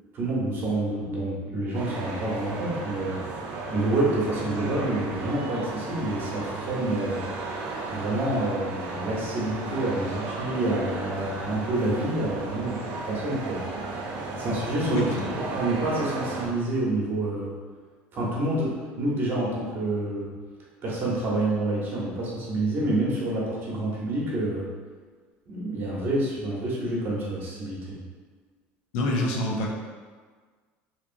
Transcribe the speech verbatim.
Tout le monde s'en dont les gens ne s'en rendent pas vraiment compte, mais heu, le web de façon globale est vraiment pas accessible et ça freine, heu, vraiment, heu, l'accessibilité à des outils, à à un peu la vie à vraiment personne quoi. C'est un sujet sur lequel on n'est pas assez sensibilisé au niveau, heu enfin tout le monde nous déjà en tant que personne travaillant dans l'I T, on n'est pas sensibilisé, mais même sur la partie grand public, heu, il y a un vrai su un vrai sujet quand même sur l'accessibilité. Non, mais les gens s'en rendent pas